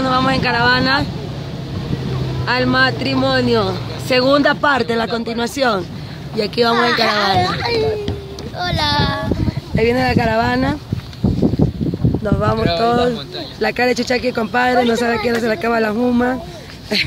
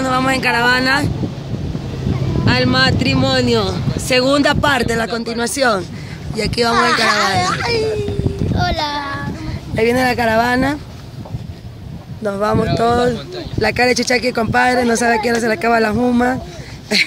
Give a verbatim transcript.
Nos vamos en caravana al matrimonio. Segunda parte, la continuación. Y aquí vamos en caravana. Hola. Ahí viene la caravana. Nos vamos todos. La cara de Chucha aquí, compadre. No sabe a qué hora se le acaba la juma.